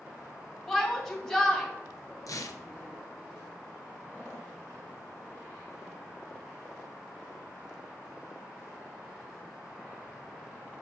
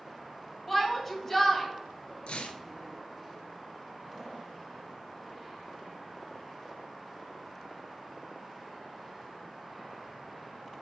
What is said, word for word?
Why won't you die?